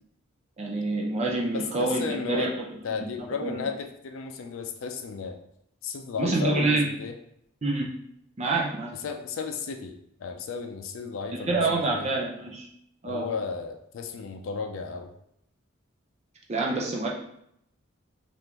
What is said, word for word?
يعني مهاجم بس قوي تحس ان بيقدر هو ياخد ده دي برغم انها هداف كتير الموسم ده، بس تحس ان السيتي الموسم ضعيفه ده قوي الموسم قليل. ده مم. معاك معاك. بسبب بسبب السيتي، يعني بسبب ان السيتي ضعيفه الفرقه الموسم وضع ده. فعلا ماشي. هو اه. تحس انه متراجع قوي. لا يا عم بس